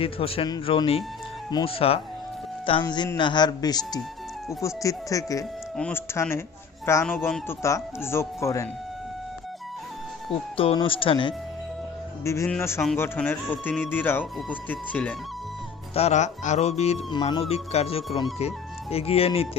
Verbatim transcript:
জিদ হোসেন রনি, মুসা, তানজিন নাহার বৃষ্টি উপস্থিত থেকে অনুষ্ঠানে প্রাণবন্ততা যোগ করেন। উক্ত অনুষ্ঠানে বিভিন্ন সংগঠনের প্রতিনিধিরাও উপস্থিত ছিলেন। তারা আরবির মানবিক কার্যক্রমকে এগিয়ে নিতে